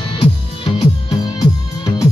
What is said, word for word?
(no speech)